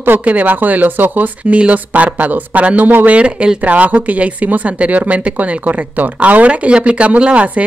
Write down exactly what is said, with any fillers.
toque debajo de los ojos ni los párpados, para no mover el trabajo que ya hicimos anteriormente con el corrector. Ahora que ya aplicamos la base,